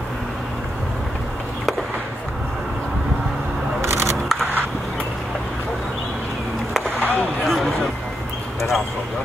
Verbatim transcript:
Teraz